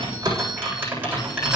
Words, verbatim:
(no speech)